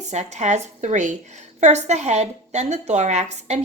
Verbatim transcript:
insect has three. First the head, then the thorax, and